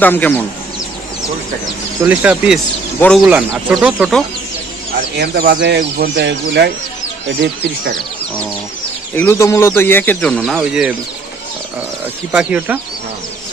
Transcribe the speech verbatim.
দাম কেমন? চল্লিশ টাকা চল্লিশ টাকা পিস বড় গুলান, আর ছোট ছোট আর এখানতে বাজে এগুলাই তিরিশ টাকা। ও এগুলো তো মূলত ইয়েকের জন্য না, ওই যে কি পাখি ওটা? হ্যাঁ